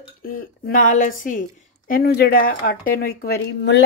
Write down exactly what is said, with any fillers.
ਨਾਲ ਅਸੀਂ ਇਹਨੂੰ ਜਿਹੜਾ ਆਟੇ ਨੂੰ ਇੱਕ ਵਾਰੀ ਮੁੱਲ